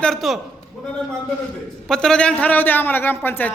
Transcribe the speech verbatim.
धरतो पत्र द्या, ठराव द्या आम्हाला ग्रामपंचायत.